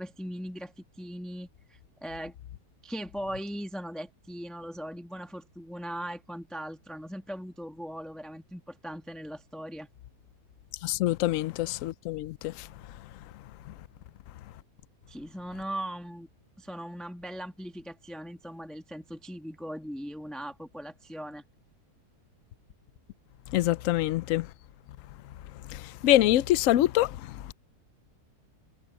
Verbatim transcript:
questi mini graffitini eh, che poi sono detti, non lo so, di buona fortuna e quant'altro, hanno sempre avuto un ruolo veramente importante nella storia. Assolutamente, assolutamente. Sì, sono, sono una bella amplificazione, insomma, del senso civico di una popolazione. Esattamente. Bene, io ti saluto.